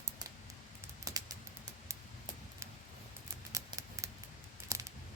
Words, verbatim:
(no speech)